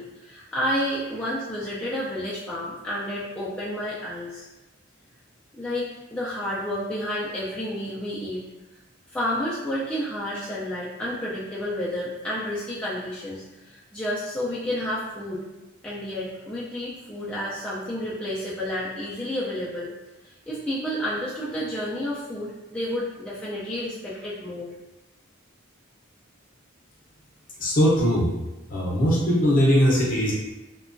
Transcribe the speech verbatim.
I once visited a village farm and it opened my eyes. Like the hard work behind every meal we eat. Farmers work in harsh sunlight, unpredictable weather, and risky conditions just so we can have food. And yet, we treat food as something replaceable and easily available. If people understood the journey of food, they would definitely respect it more. So true. Uh, most people living in cities